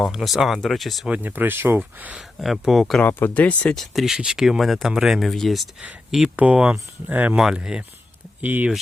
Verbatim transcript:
А, до речі, сьогодні пройшов по крапу десять, трішечки у мене там ремів є, і по мальгі. І вже